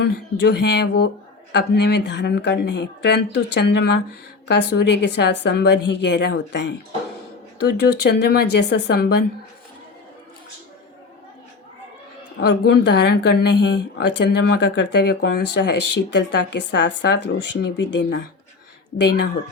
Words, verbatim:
जो हैं वो अपने में धारण करने हैं, परंतु चंद्रमा का सूर्य के साथ संबंध ही गहरा होता है। तो जो चंद्रमा जैसा संबंध और गुण धारण करने हैं, और चंद्रमा का कर्तव्य कौन सा है? शीतलता के साथ साथ रोशनी भी देना देना होता है।